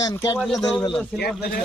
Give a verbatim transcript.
cat